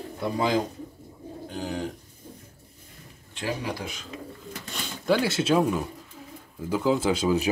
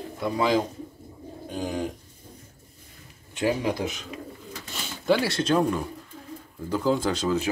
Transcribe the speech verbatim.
Tam mają yy, ciemne też. Ten niech się ciągną. Do końca jeszcze będę ciągnął.